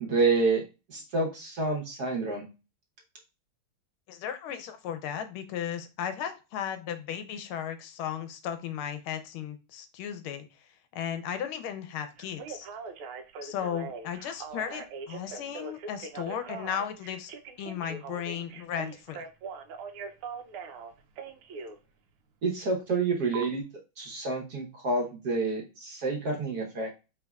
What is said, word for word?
The Stockholm syndrome. Is there a reason for that? Because I've had had the Baby Shark song stuck in my head since Tuesday, and I don't even have We kids. apologize for the So delay. I just All of heard our it agents are still passing a assisting other store, and now callers. it lives To in my continue holding, brain rent please free. press one on your phone now. Thank you. It's actually related to something called the Zeigarnik effect.